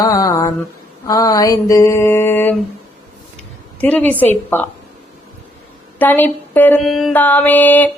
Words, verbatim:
ஆய்ந்து. திருவிசைப்பா. தனிப்பெருந்தாமே